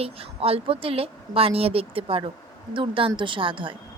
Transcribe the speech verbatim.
অল্প তেলে বানিয়ে দেখতে পারো, দুর্দান্ত স্বাদ হয়।